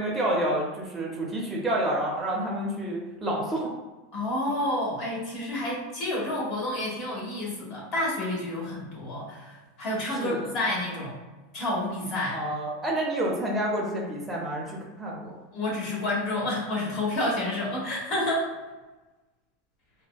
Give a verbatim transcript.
调调，就是主题曲调调，然后让他们去朗诵。哦，哎，其实还其实有这种活动也挺有意思的，大学里就有很多，还有唱歌比是的。赛那种，跳舞比赛，哦，哎，那你有参加过这些比赛吗？还是去看过？我只是观众，我是投票选手。